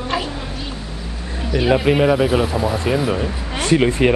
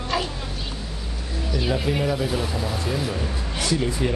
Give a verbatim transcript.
Es la primera vez que lo estamos haciendo, ¿eh? Si lo hiciera